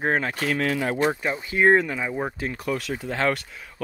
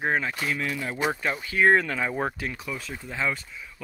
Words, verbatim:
And I came in, I worked out here, and then I worked in closer to the house.